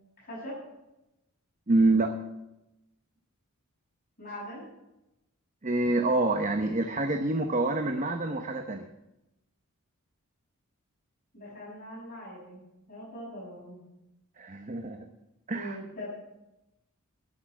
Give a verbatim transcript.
خشب. مم، لا. معدن. إيه، اه يعني الحاجة دي مكونة من معدن وحاجة تانية. دخلنا على المعادن. تا تا تا. طب